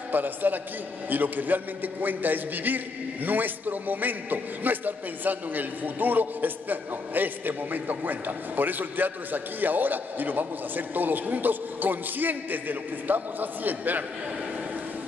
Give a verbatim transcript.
para estar aquí, y lo que realmente cuenta es vivir nuestro momento, no estar pensando en el futuro. Este, no, este momento cuenta. Por eso el teatro es aquí y ahora, y lo vamos a hacer todos juntos, conscientes de lo que estamos haciendo. Espérame.